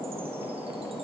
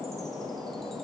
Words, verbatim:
(no speech)